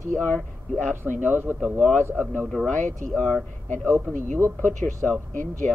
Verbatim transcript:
are, you absolutely knows what the laws of notoriety are, and openly you will put yourself in jail